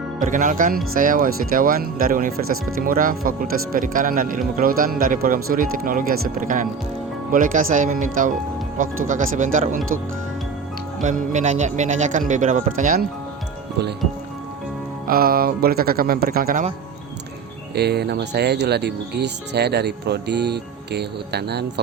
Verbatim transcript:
Perkenalkan, saya Wahyu Setiawan dari Universitas Patimura, Fakultas Perikanan dan Ilmu Kelautan dari Program Studi Teknologi Hasil Perikanan. Bolehkah saya meminta waktu kakak sebentar untuk menanya, menanyakan beberapa pertanyaan? Boleh. Uh, bolehkah kakak memperkenalkan nama? Eh, nama saya Juladi Bugis, saya dari Prodi Kehutanan